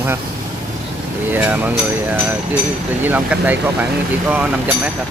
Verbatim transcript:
ha. Thì à, mọi người à, chứ Vĩnh Long cách đây có khoảng chỉ có năm trăm mét thôi.